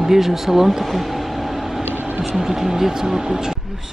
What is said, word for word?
Бежевый салон такой. В общем, тут людей целая куча. Ну все.